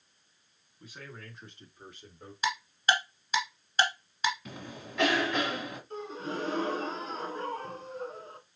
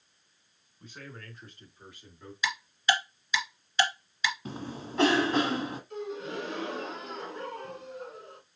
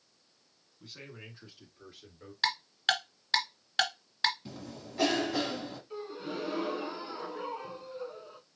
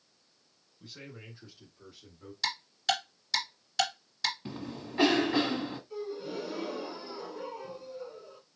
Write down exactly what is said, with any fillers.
We say of an interested person both.